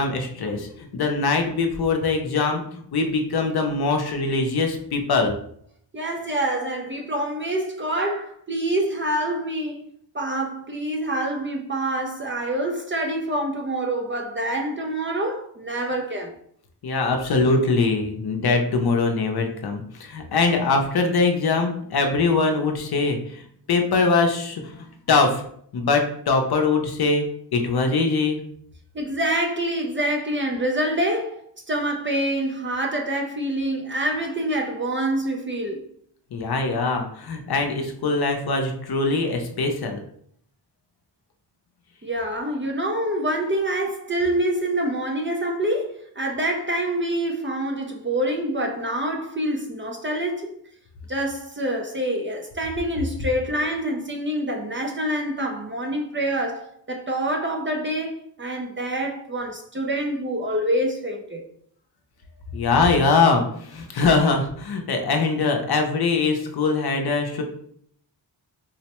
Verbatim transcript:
stress. The night before the exam, we become the most religious people. Yes, yes, and we promised God, please help me, pa, please help me pass. I will study from tomorrow, but then tomorrow never came. Yeah, absolutely. That tomorrow never come. And after the exam, everyone would say paper was tough, but topper would say it was easy. Exactly, exactly. And result day, stomach pain, heart attack feeling, everything at once we feel. Yeah, yeah. And school life was truly special. Yeah, you know, one thing I still miss in the morning assembly. At that time, we found it boring, but now it feels nostalgic. Just uh, say, uh, standing in straight lines and singing the national anthem, morning prayers, the thought of the day, and that one student who always fainted. Yeah, yeah. And uh, every school had a